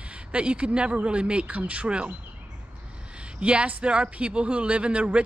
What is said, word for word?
that you could never really make come true. Yes, there are people who live in the rich